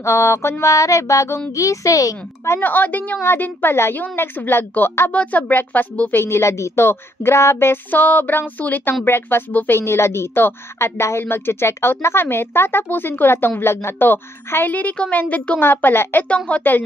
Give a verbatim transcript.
Oh, kunwari, bagong gising. Panoodin nyo nga din pala yung next vlog ko about sa breakfast buffet nila dito. Grabe, sobrang sulit ng breakfast buffet nila dito. At dahil magche-check out na kami, tatapusin ko na tong vlog na to. Highly recommended ko nga pala itong hotel